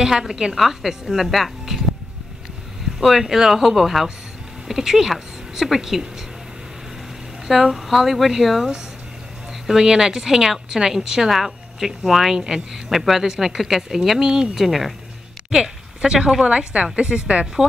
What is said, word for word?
They have like an office in the back. Or a little hobo house. Like a tree house. Super cute. So, Hollywood Hills. So we're gonna just hang out tonight and chill out, drink wine, and my brother's gonna cook us a yummy dinner. Okay, such a hobo lifestyle. This is the pool